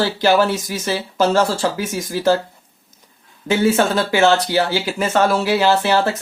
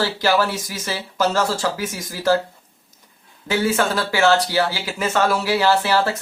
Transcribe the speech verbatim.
इक्यावन ईस्वी से पंद्रह सौ छब्बीस ईस्वी तक दिल्ली सल्तनत पे राज किया। ये कितने साल होंगे यहाँ से यहाँ तक?